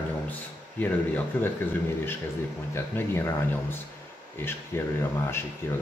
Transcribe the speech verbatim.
Rányomsz, kijelöli a következő mérés kezdőpontját, megint rányomsz, és kijelöli a másik kijelöli